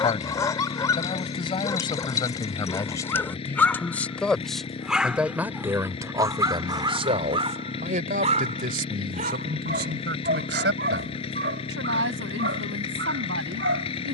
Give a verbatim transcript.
pardon, that I was desirous of presenting Her Majesty with these two studs, and that not daring to offer them myself, I adopted this means of inducing her to accept them. Patronize or influence somebody